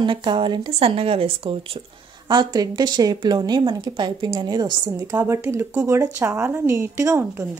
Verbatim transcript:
మనకు కావాలంటే సన్నగా వేసుకోవచ్చు. ఆ థ్రెడ్ షేప్లోనే మనకి పైపింగ్ అనేది వస్తుంది కాబట్టి లుక్ కూడా చాలా నీట్గా ఉంటుంది.